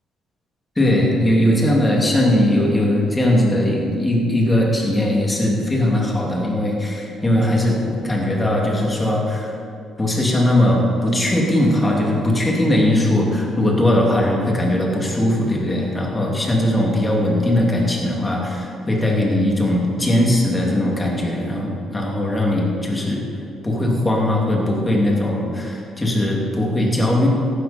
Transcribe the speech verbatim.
对，有有这样的，像你有有这样子的一一一个体验，也是非常的好的，因为因为还是感觉到就是说，不是像那么不确定哈，就是不确定的因素，如果多的话，人会感觉到不舒服，对不对？然后像这种比较稳定的感情的话，会带给你一种坚实的这种感觉，然后然后让你就是不会慌啊，或者不会那种就是不会焦虑。